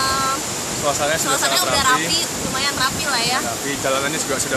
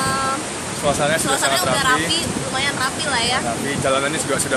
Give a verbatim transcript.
Suasananya sudah sangat rapi. rapi, lumayan rapi lah ya. Rapi, jalanannya juga sudah